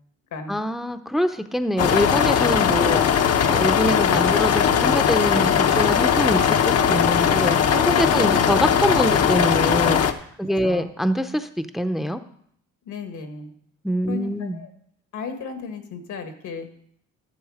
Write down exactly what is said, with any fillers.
약간 아 그럴 수 있겠네요. 일본에서는 뭐 일본에서 만들어져서 판매되는 국수나 상품이 있었을 수도 있는데 한국에서는 이제 저작권 문제 때문에 그게 그쵸. 안 됐을 수도 있겠네요. 네네. 그러니까는 음. 아이들한테는 진짜 이렇게